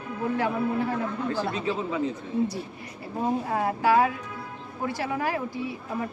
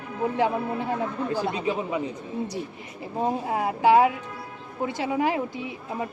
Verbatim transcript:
বললে আমার মনে হয় না ভুল বলা হবে। বিজ্ঞাপন বানিয়েছে জি, এবং তার পরিচালনায় ওটি আমার